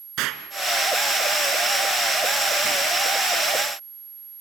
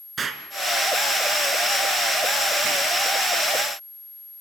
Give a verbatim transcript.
(no speech)